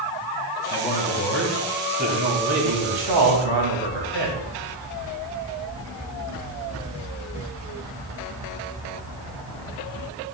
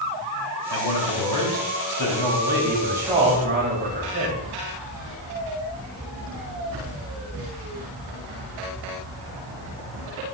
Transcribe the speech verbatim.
at one of the doors, stood an old lady with a shawl drawn over her head.